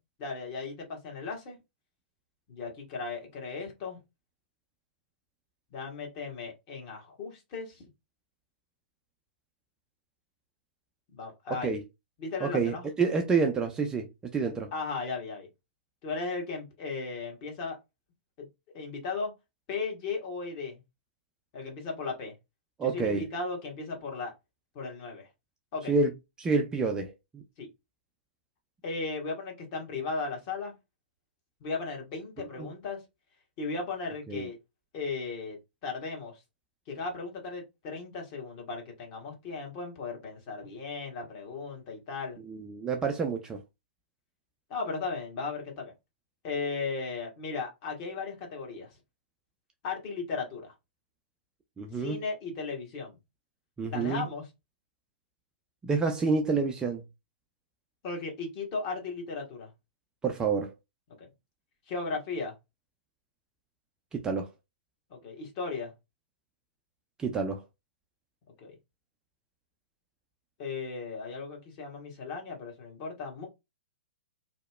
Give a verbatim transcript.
Dale, ya ahí te pasé el enlace. Ya aquí creé, creé esto. Déjame meterme en ajustes. Vamos. Ok. Ahí. ¿Viste el enlace, no? estoy, estoy dentro, sí, sí, estoy dentro. Ajá, ya vi, ya vi. Tú eres el que eh, empieza, eh, invitado P Y O E D. El que empieza por la P. Yo okay. soy el invitado que empieza por la por el nueve. Okay. Soy el, soy el P Y O D. Sí. Eh, voy a poner que está en privada la sala. Voy a poner veinte preguntas. Y voy a poner okay. que eh, tardemos, que cada pregunta tarde treinta segundos para que tengamos tiempo en poder pensar bien la pregunta y tal. Me parece mucho. No, pero está bien, vas a ver que está bien. Eh, mira, aquí hay varias categorías. Arte y literatura. Uh-huh. Cine y televisión. Uh-huh. ¿La dejamos? Deja cine y televisión. Ok, y quito arte y literatura. Por favor. Ok. Geografía. Quítalo. Ok. Historia. Quítalo. Ok. Eh, hay algo que aquí se llama miscelánea, pero eso no importa.